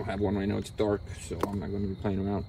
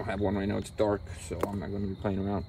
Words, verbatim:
I have one right now, it's dark, so I'm not going to be playing around.